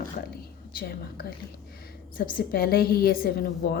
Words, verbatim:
काली, जय माँ काली। सबसे पहले ही ये सेवन ऑफ वॉन्ड्स